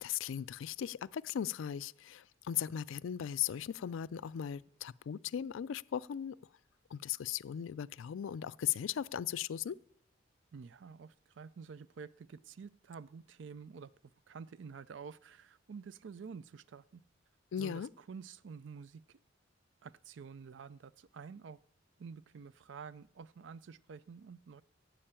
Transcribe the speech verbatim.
Das klingt richtig abwechslungsreich. Und sag mal, werden bei solchen Formaten auch mal Tabuthemen angesprochen, um Diskussionen über Glauben und auch Gesellschaft anzustoßen? Ja, oft greifen solche Projekte gezielt Tabuthemen oder provokante Inhalte auf, um Diskussionen zu starten. Ja. Besonders Kunst- und Musikaktionen laden dazu ein, auch unbequeme Fragen offen anzusprechen und neu.